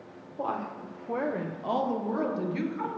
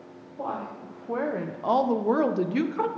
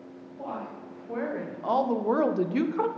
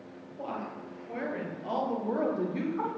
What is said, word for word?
Why, where in all the world did you come